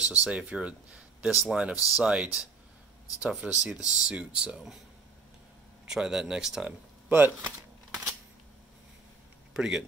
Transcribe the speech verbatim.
So say if you're this line of sight, it's tougher to see the suit, so try that next time. But pretty good.